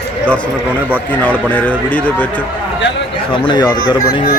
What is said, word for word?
ਦਰਸ਼ਨ ਕਰਾਉਣੇ। ਬਾਕੀ ਨਾਲ ਬਣੇ ਰਹੇ ਵੀਡੀਓ ਦੇ ਵਿੱਚ। ਸਾਹਮਣੇ ਯਾਦਗਾਰ ਬਣੀ ਹੋਈ